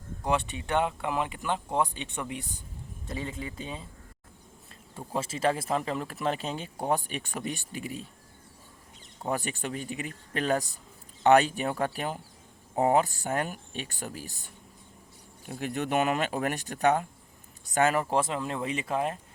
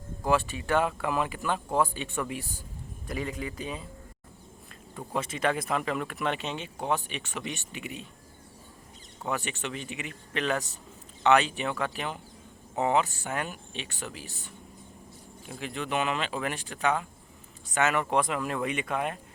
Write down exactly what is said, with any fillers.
Cos theta का मान कितना, कॉस एक सौ बीस। चलिए लिख लेते हैं। तो कॉस थीटा के स्थान पे हम लोग कितना लिखेंगे, कॉस एक सौ बीस डिग्री, कॉस एक सौ बीस डिग्री प्लस आई ज्यों का त्यों और साइन एक सौ बीस, क्योंकि जो दोनों में ओवेनिस्ट था साइन और कॉस में हमने वही लिखा है।